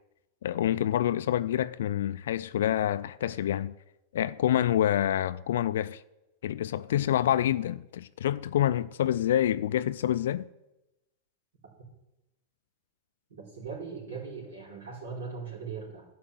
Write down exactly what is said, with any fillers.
وممكن برضو الإصابة تجيلك من حيث لا تحتسب يعني. آه، كومان وكومان وجافي، الإصابتين شبه بعض جدا. أنت شفت كومان اتصاب ازاي وجافي اتصاب ازاي؟ بس جابي جابي يعني انا حاسس لغايه دلوقتي هو مش قادر يرجع.